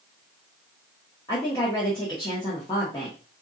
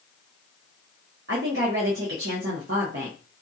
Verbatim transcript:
I think I'd rather take a chance on the fog bank.